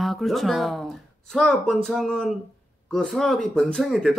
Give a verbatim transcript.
아, 그렇죠. 그런데 사업 번창은 그 사업이 번창이 되다